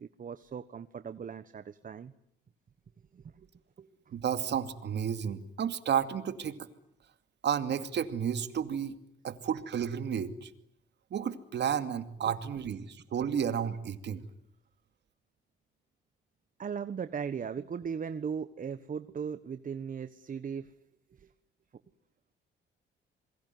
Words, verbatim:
It was so comfortable and satisfying. That sounds amazing. I'm starting to think our next step needs to be a food pilgrimage. We could plan an itinerary solely around eating. I love that idea. We could even do a food tour within a city f-